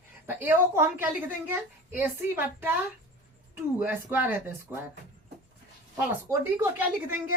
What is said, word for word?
तो ए ओ को हम क्या लिख देंगे, ए सी बट्टा टू स्क्वायर है तो स्क्वायर, प्लस ओ डी को क्या लिख देंगे,